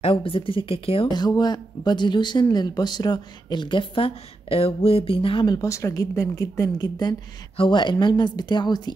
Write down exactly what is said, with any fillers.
او بزبدة الكاكاو. هو بادي لوشن للبشرة الجافة وبينعم البشرة جدا جدا جدا. هو الملمس بتاعه تقيل